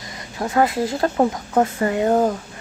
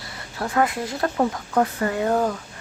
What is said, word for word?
저 사실 휴대폰 바꿨어요.